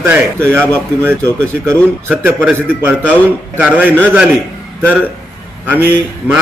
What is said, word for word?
तर या बाबतीमध्ये चौकशी करून सत्य परिस्थिती पडताळून कारवाई न झाली तर आम्ही